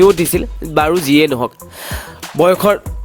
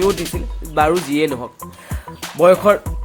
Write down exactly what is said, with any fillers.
দিছিল বাৰু যিয়ে নহওক বয়সৰ